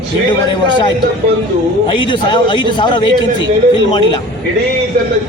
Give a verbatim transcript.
ಎರಡೂವರೆ ವರ್ಷ ಆಯ್ತು. ಐದು ಸಾವಿರ ಐದು ಸಾವಿರ ವೇಕೆನ್ಸಿ ಫಿಲ್ ಮಾಡಿಲ್ಲ.